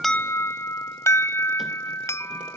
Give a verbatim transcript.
(no speech)